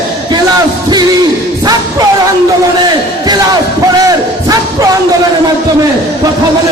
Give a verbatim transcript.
class three ছাত্র আন্দোলনে class ফোরের ছাত্র আন্দোলনের মাধ্যমে কথা বলে